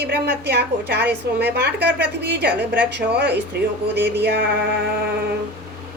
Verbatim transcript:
ब्रह्मत्या को चार हिस्सों में बांटकर पृथ्वी, जल, वृक्ष और स्त्रियों को दे दिया।